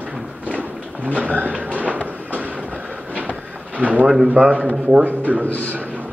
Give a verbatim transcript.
You're winding back and forth through this